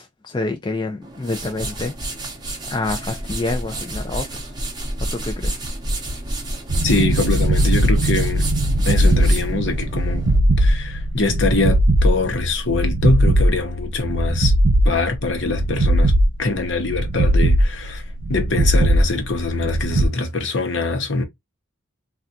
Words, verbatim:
se dedicarían netamente a fastidiar o asignar a otros. ¿O tú qué crees? Sí, completamente. Yo creo que a eso entraríamos, de que como ya estaría todo resuelto, creo que habría mucho más par para que las personas tengan la libertad de, de pensar en hacer cosas malas que esas otras personas, o